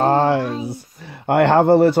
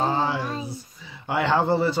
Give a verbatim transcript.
Guys, I have a little